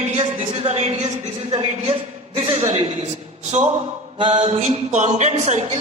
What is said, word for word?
radius, this is the radius, this is the radius, this is the radius. So uh, in congruent circle